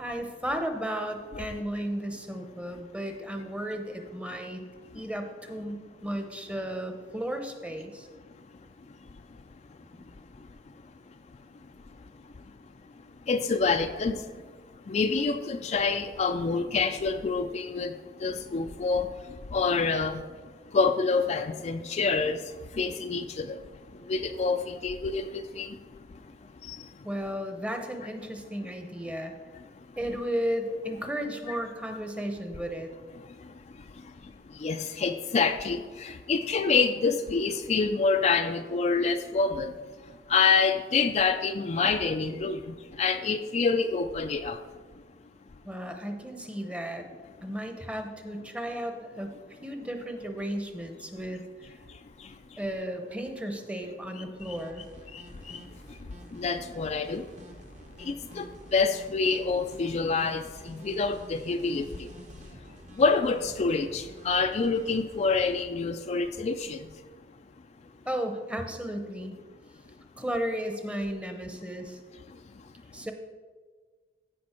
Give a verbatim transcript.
I thought about angling the sofa, but I'm worried it might eat up too much uh, floor space. It's a valid concern. Maybe you could try a more casual grouping with the sofa or a couple of ancient chairs facing each other with a coffee table in between. Well, that's an interesting idea. It would encourage more conversation, would it? Yes, exactly. It can make the space feel more dynamic or less formal. I did that in my dining room and it really opened it up. Well, I can see that. I might have to try out a few different arrangements with a painter's tape on the floor. That's what I do. It's the best way of visualizing without the heavy lifting. What about storage? Are you looking for any new storage solutions? Oh, absolutely. Clutter is my nemesis. So